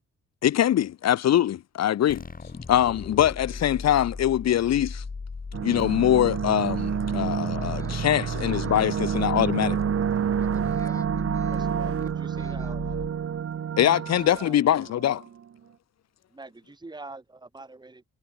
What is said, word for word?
It can be, absolutely. I agree. Um, but at the same time, it would be at least, you know, more um, uh, uh, chance in this biasness and not automatic. Yes, Mac. Did you see how uh, A I can definitely be biased, no doubt. Mac? Did you see how I uh, moderated